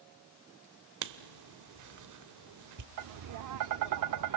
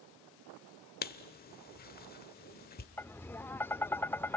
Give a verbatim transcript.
(no speech)